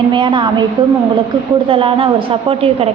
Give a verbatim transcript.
மேன்மையான அமைப்பும் உங்களுக்கு கூடுதலான ஒரு சப்போர்ட்டிவ் கிடைக்கும்.